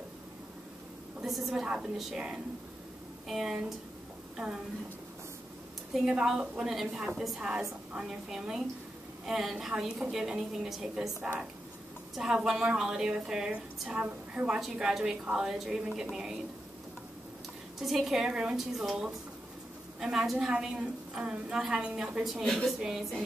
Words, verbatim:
Well, this is what happened to Sharon. And um, think about what an impact this has on your family and how you could give anything to take this back. To have one more holiday with her, to have her watch you graduate college or even get married. To take care of her when she's old. Imagine having um, not having the opportunity to experience any